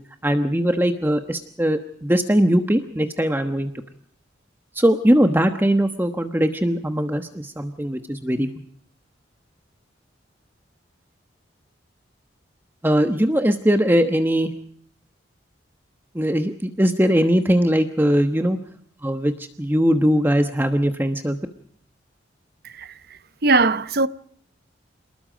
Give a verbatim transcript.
and we were like, uh, is- uh, this time you pay, next time I'm going to pay. So you know that kind of uh, contradiction among us is something which is very good. Uh, you know, is there uh, any uh, is there anything like uh, you know uh, which you do guys have in your friend circle? Yeah, so